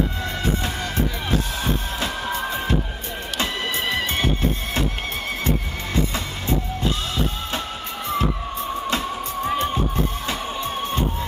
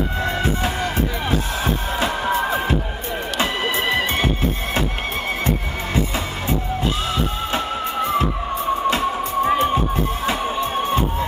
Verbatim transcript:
(no speech)